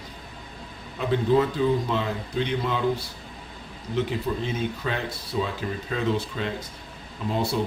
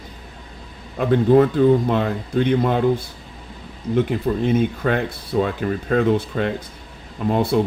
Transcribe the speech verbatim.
I've been going through my three D models, looking for any cracks so I can repair those cracks. I'm also